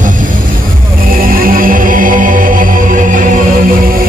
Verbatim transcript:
(no speech)